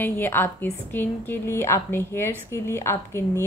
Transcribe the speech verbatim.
ये आपकी स्किन के लिए, अपने हेयर्स के लिए, आपके